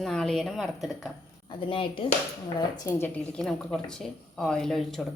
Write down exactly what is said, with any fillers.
നാളികേരം വറുത്തെടുക്കാം. അതിനായിട്ട് നമ്മുടെ ചീഞ്ചട്ടിയിലേക്ക് നമുക്ക് കുറച്ച് ഓയിൽ ഒഴിച്ചു കൊടുക്കാം.